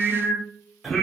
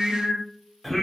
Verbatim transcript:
(no speech)